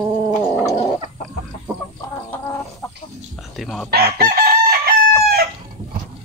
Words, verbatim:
ating mga pangapit.